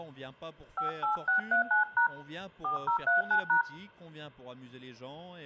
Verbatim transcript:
On vient pas pour faire fortune, on vient pour euh, faire tourner la boutique, on vient pour amuser les gens. Et